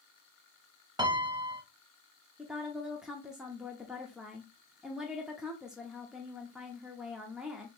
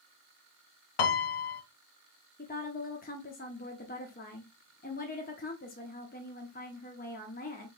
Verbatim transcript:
He thought of the little compass on board the Butterfly and wondered if a compass would help anyone find her way on land.